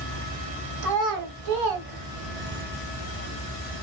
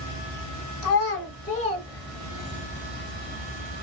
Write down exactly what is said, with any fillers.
I love kids.